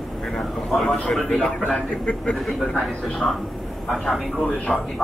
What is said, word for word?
All watch will be locked landing. The seatbelt sign is switched on. Our cabin crew will shortly